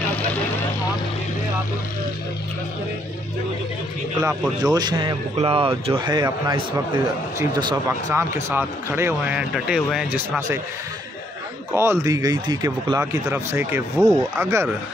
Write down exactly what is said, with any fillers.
बुकला पुरजोश हैं। बुकला जो है अपना इस वक्त चीफ जस्टिस ऑफ पाकिस्तान के साथ खड़े हुए हैं, डटे हुए हैं। जिस तरह से कॉल दी गई थी कि बुकला की तरफ से कि वो अगर